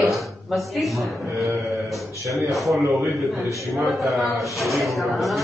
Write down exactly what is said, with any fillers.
מספיק? שאני יכול להוריד את רשימת השירים